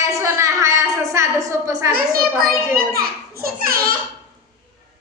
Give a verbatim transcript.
असं नाही, हाय असं साधं सोपं साधं सोपं आहे जेवण.